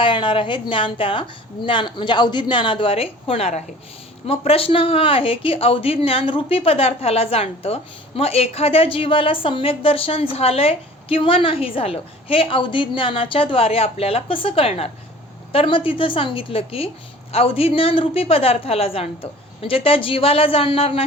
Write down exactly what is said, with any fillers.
येणार आहे, ज्ञान त्या ज्ञान म्हणजे अवधी ज्ञानाद्वारे होणार आहे। मग प्रश्न हा आहे की अवधी ज्ञान रूपी पदार्थाला जाणतं, मग एखाद्या जीवाला सम्यक दर्शन झालंय किंवा नाही झालं हे अवधी ज्ञानाच्या द्वारे आपल्याला कसं कळणार? तर मग तिथं सांगितलं की अवधी ज्ञान रूपी पदार्थाला जाणतं, म्हणजे त्या जीवाला जाणणार नाही,